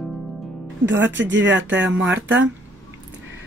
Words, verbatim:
двадцать девятое марта.